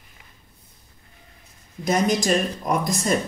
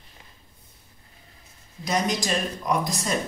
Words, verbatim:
diameter of the circle.